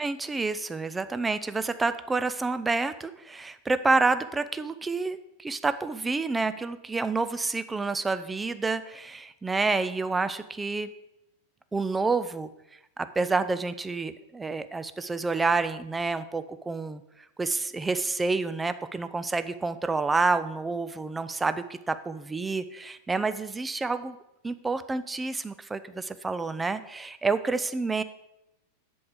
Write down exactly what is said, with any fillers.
Exatamente isso, exatamente. Você está com o coração aberto, preparado para aquilo que que está por vir, né, aquilo que é um novo ciclo na sua vida, né, e eu acho que o novo, apesar da gente, eh, as pessoas olharem, né, um pouco com com esse receio, né, porque não consegue controlar o novo, não sabe o que está por vir, né, mas existe algo importantíssimo que foi o que você falou, né, é o crescimento.